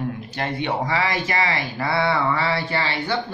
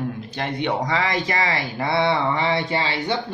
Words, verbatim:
Chai rượu hai chai, nào hai chai rất